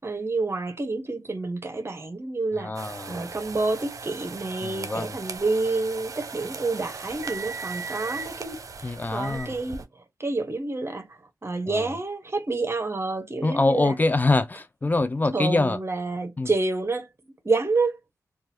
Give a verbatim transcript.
Ờ, như ngoài cái những chương trình mình kể bạn giống như là, ờ, À. combo tiết kiệm nè, Ừm, thẻ vâng. thành viên, tích điểm ưu đãi thì nó còn có mấy cái, Ừm, ờ, à. cái cái vụ giống như là, ờ, giá Ờ. happy hour, kiểu, Ừm, giống như ồ, ô là kê, à, đúng rồi, đúng rồi, cái giờ thường là ừm. chiều nó vắng á.